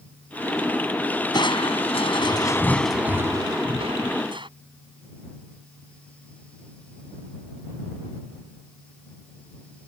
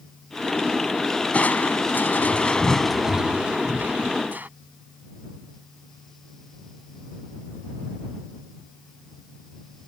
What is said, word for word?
(no speech)